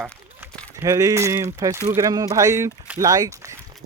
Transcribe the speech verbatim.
ହେଳି ଫେସବୁକ୍ରେ ମୁଁ ଭାଇ ଲାଇକ୍